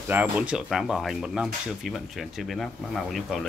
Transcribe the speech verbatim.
Giá bốn triệu tám bảo hành một năm, chưa phí vận chuyển, chưa biến áp. Bác nào có nhu cầu lấy